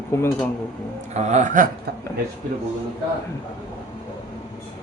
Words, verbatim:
보면서 한 거고. 아 레시피를 모르니까